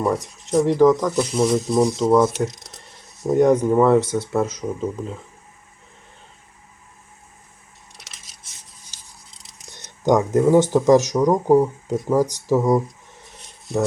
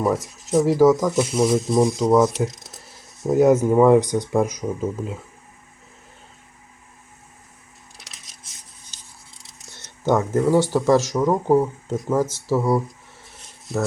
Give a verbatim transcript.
Хоча відео також можуть монтувати, але я знімаю все з першого дубля. Так, дев'яносто першого року, п'ятнадцятого